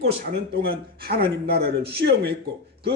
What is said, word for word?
사는 동안 하나님 나라를 수용했고 그